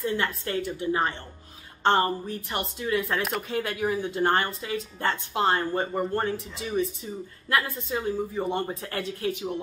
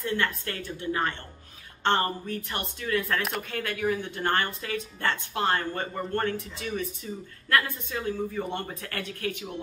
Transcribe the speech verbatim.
in that stage of denial. Um, we tell students that it's okay that you're in the denial stage. That's fine. What we're wanting to do is to not necessarily move you along, but to educate you along.